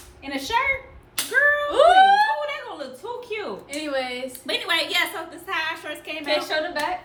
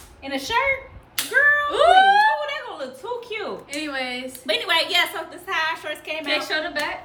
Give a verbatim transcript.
In a shirt? Girl, ooh, oh, that gonna look too cute. Anyways. But anyway, yeah, so this is how our shirts came out. They show the back.